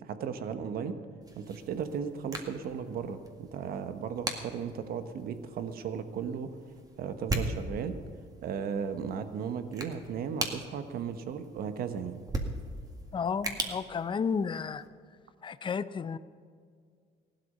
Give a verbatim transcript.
حتى لو شغال اونلاين فانت مش هتقدر تنزل تخلص كل شغلك بره، انت برضه هتضطر ان انت تقعد في البيت تخلص شغلك كله، آه، تفضل شغال، آه، ميعاد نومك جه هتنام هتصحى تكمل شغل وهكذا يعني. اه او كمان آه، حكايه ان